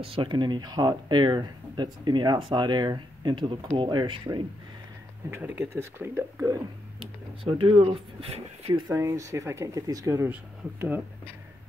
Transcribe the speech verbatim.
sucking any hot air, that's any outside air, into the cool airstream. And try to get this cleaned up good. So do a little few things, see if I can't get these gutters hooked up.